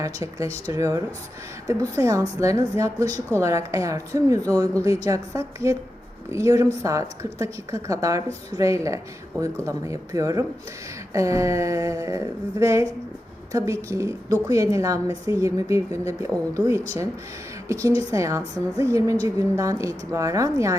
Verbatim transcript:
gerçekleştiriyoruz. Ve bu seanslarınız yaklaşık olarak eğer tüm yüze uygulayacaksak yarım saat, kırk dakika kadar bir süreyle uygulama yapıyorum. Ee, ve tabii ki doku yenilenmesi yirmi bir günde bir olduğu için ikinci seansınızı yirminci günden itibaren, yani